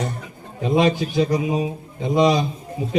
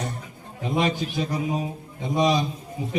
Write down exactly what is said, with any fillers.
ಎಲ್ಲ ಶಿಕ್ಷಕರನ್ನು ಎಲ್ಲ ಮುಖ್ಯ